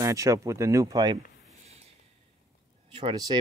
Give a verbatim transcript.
match up with the new pipe. Try to save